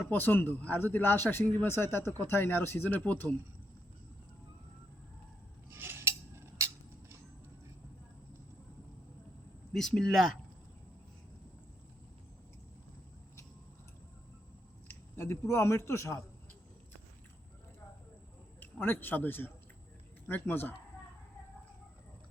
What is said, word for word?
পছন্দ। আর যদি লাল শাক চিংড়ি মাছ হয় তার তো কথাই না, আরও সিজনের প্রথম। বিসমিল্লাহ। যদি পুরো আমের তো স্বাদ, অনেক স্বাদ হয়েছে, অনেক মজা।